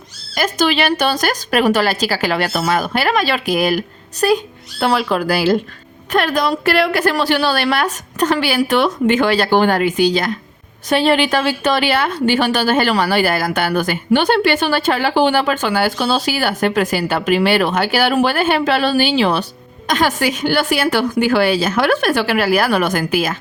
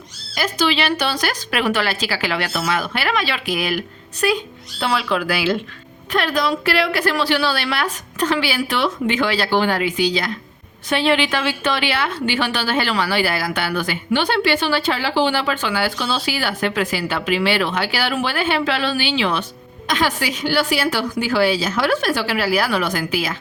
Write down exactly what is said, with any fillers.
¿Es tuyo entonces?, preguntó la chica que lo había tomado. Era mayor que él. Sí, tomó el cóctel. Perdón, creo que se emocionó de más. ¿También tú?, dijo ella con una risilla. Señorita Victoria, dijo entonces el humanoide adelantándose. No se empieza una charla con una persona desconocida. Se presenta primero. Hay que dar un buen ejemplo a los niños. Ah, sí, lo siento, dijo ella. Horus pensó que en realidad no lo sentía.